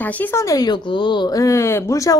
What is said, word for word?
다 씻어내려고 예, 물샤워